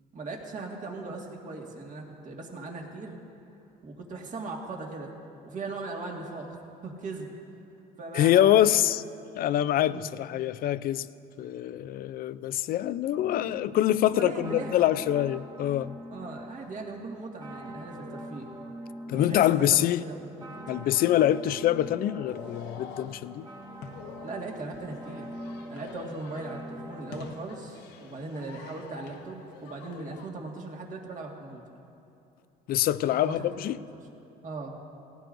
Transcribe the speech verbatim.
ما لعبتش على فكره امونج اس دي كويس، يعني انا كنت بسمع عنها كتير وكنت بحسها معقده كده وفيها نوع من انواع النفاق كذب. فما هي بص، انا معاك بصراحه، هي فيها كذب. آه، بس يعني هو كل فتره هي كنا بنلعب مريحه. شويه. اه اه عادي يعني، بكون متعه يعني، هدف الترفيه. طب مش انت على هدف البي ان انا سي، اكسب وكده. على البي سي ما لعبتش لعبه تانية غير ريدمشن دي؟ لا لعبت العاب تانية كتير. انا لعبت اول موبايل على التليفون الاول خالص، وبعدين حاولت على اللابتوب، وبعدين من ألفين وتمنتاشر لحد دلوقتي بلعب على الكمبيوتر. لسه بتلعبها لعبت ببجي؟ ألفين وتسعتاشر. اه